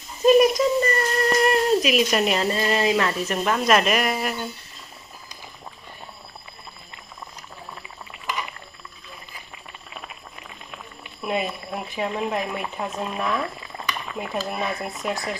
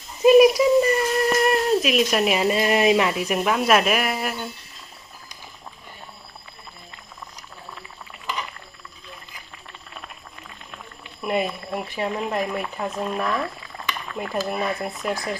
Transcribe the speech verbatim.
जिलिटना जिलिटनाया नै मादैजोंबो हामजादों। नै ओंख्रिया मोनबाय मैथाजों ना मैथाजों नाजों सोर सोर